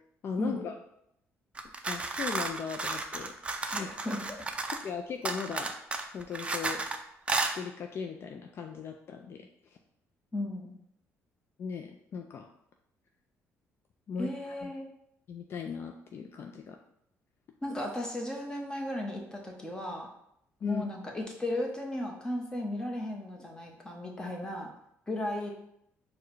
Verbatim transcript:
あ、なんか、うん、あ、そうなんだと思って。いや、結構まだ本当にこう作りかけみたいな感じだったんで、うん、ね、なんかもう一回見たいなっていう感じが。なんか私じゅうねんまえぐらいに行った時は、うん、もうなんか生きてるうちには完成見られへんのじゃないかみたいなぐらい